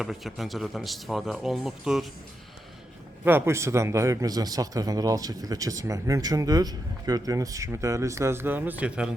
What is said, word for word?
şəbəkə pəncərədən istifadə olunubdur. Və bu hissədən də evimizin sağ tərəfində rahat şəkildə keçmək mümkündür. Gördüyünüz kimi dəyərli izləyicilərimiz, yetərincə